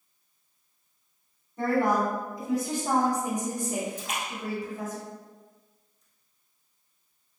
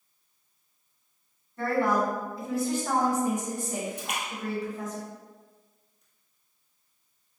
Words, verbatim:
Very well. If Mister Stallings thinks it is safe, agreed Professor